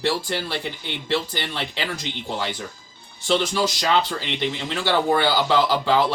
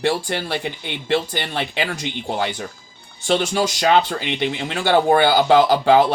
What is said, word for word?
built-in, like an, a built-in, like, energy equalizer. So there's no shops or anything, and we don't gotta worry about, about